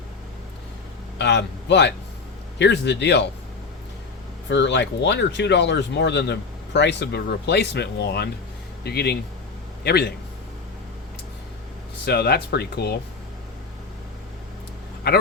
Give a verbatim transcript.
Um, but here's the deal. For like one or two dollars more than the price of a replacement wand, you're getting everything. So that's pretty cool.